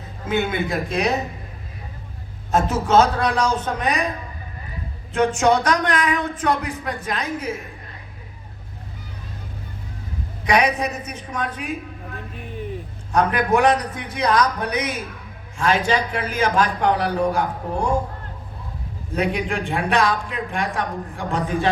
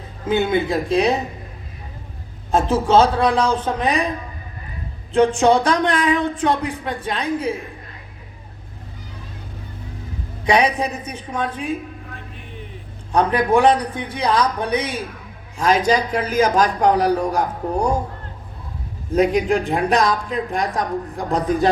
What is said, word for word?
मिल मिल करके। और तू कहत रहा उस समय जो चौदह में आए हैं वो चौबीस में जाएंगे। कहे थे नीतीश कुमार जी, हमने बोला नीतीश जी आप भले ही हाईजैक कर लिया भाजपा वाला लोग आपको, लेकिन जो झंडा आपने उठाया था उनका भतीजा